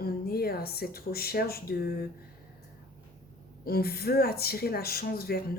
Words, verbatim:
On est à cette recherche de... On veut attirer la chance vers nous.